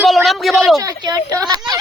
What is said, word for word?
বলো নাম কি বলো?